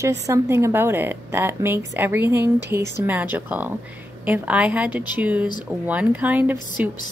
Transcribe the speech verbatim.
Just something about it that makes everything taste magical. If I had to choose one kind of soup